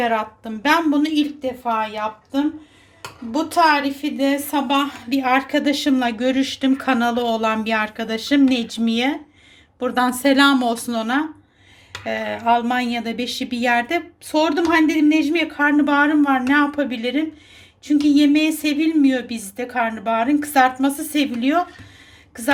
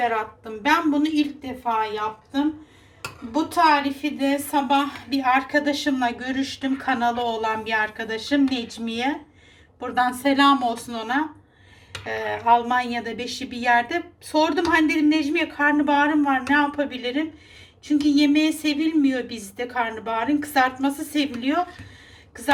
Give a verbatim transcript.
yarattım. Ben bunu ilk defa yaptım. Bu tarifi de sabah bir arkadaşımla görüştüm. Kanalı olan bir arkadaşım Necmiye. Buradan selam olsun ona. Ee, Almanya'da beşi bir yerde. Sordum hani dedim Necmiye karnabaharım var ne yapabilirim? Çünkü yemeğe sevilmiyor bizde karnabaharın. Kızartması seviliyor.